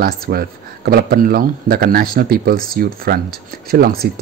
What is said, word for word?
class twelve. Kapala Panlong, the National People's Youth Front, Shillong City.